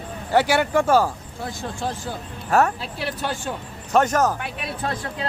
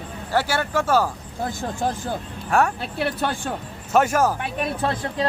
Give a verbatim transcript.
এক ক্যারেট কত? ছয়শো। ছয়শো। হ্যাঁ, এক ক্যারেট ছয়শো। ছয়শো পাইকারি ছয়শো।